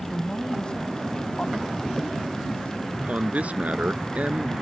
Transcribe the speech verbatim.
On this matter, M.